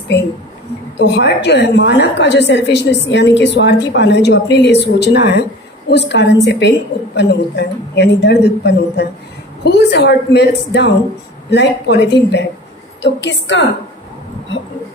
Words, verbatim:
Pen. तो hurt जो है मानव का जो सेल्फिशनेस यानी कि स्वार्थीपना है, जो अपने लिए सोचना है, उस कारण से पेन उत्पन्न होता है, यानी दर्द उत्पन्न होता है। Whose heart melts down like polythene bag, तो किसका